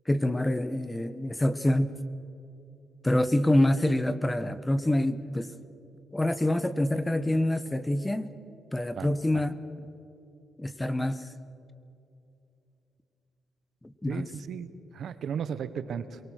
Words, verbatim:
que tomar eh, esa opción, pero sí con más seriedad para la próxima. Y pues ahora sí vamos a pensar cada quien en una estrategia para la Va. próxima estar más, Sí, más sí, sí. Ajá, que no nos afecte tanto.